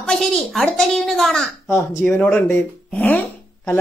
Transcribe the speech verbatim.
അപ്പൊ ശരി, അടുത്ത ലീവിന് കാണാം. ആ ജീവനോടെ ഉണ്ട്. ഏ